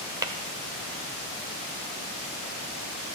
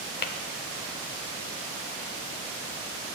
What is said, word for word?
(no speech)